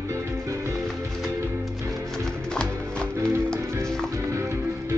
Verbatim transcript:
(no speech)